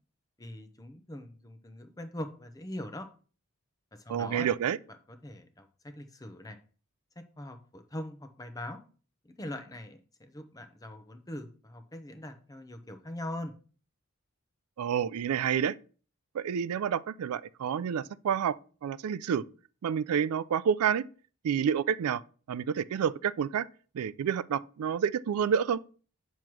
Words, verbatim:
vì chúng thường dùng từ ngữ quen thuộc và dễ hiểu đó. Và sau Ồ, đó nghe ấy, được đấy. bạn có thể đọc sách lịch sử này, sách khoa học phổ thông hoặc bài báo. Những thể loại này sẽ giúp bạn giàu vốn từ và học cách diễn đạt theo nhiều kiểu khác nhau hơn. Ồ, ý này hay đấy. Vậy thì nếu mà đọc các thể loại khó như là sách khoa học hoặc là sách lịch sử mà mình thấy nó quá khô khan ấy, thì liệu có cách nào mà mình có thể kết hợp với các cuốn khác để cái việc học đọc nó dễ tiếp thu hơn nữa không?